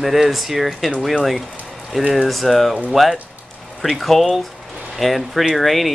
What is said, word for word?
It is here in Wheeling. It is uh, wet, pretty cold, and pretty rainy.